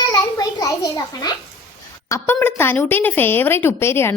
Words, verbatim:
എല്ലാവരും പോയി ട്രൈ ചെയ്ത് നോക്കണേ. അപ്പം നമ്മുടെ തനൂട്ടിൻ്റെ ഫേവറേറ്റ് ഉപ്പേരിയാണ്